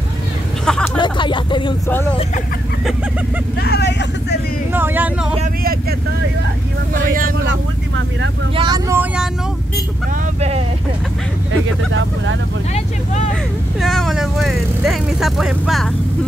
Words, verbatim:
Me callaste de un solo. Dale, Jocelyn. No, ya no. Ya vi que todo iba, iba no, ya como no. Las últimas, mira. Pues, ya no, ya no. No, ve. Es que te estaba apurando porque... Dale, chico. Ya, le voy. Dejen mis sapos en paz.